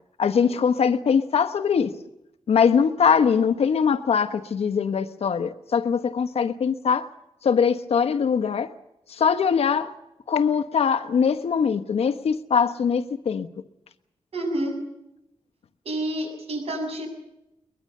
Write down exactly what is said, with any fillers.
A gente consegue pensar sobre isso, mas não tá ali, não tem nenhuma placa te dizendo a história. Só que você consegue pensar sobre a história do lugar só de olhar como tá nesse momento, nesse espaço, nesse tempo. Uhum. E então te